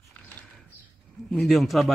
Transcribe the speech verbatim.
Me deu um trabalho.